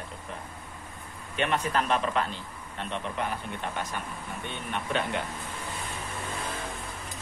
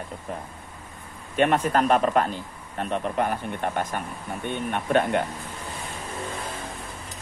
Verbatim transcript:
Coba. Dia masih tanpa perpak nih, tanpa perpak langsung kita pasang. Nanti nabrak enggak?